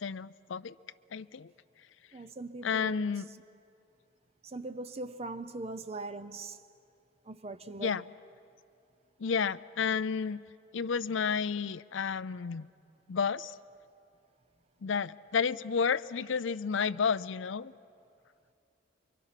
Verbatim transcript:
xenophobic, I think. Yeah, some people And some people still frown to us Latins, unfortunately. yeah, yeah, and it was my um boss that that it's worse because it's my boss, you know.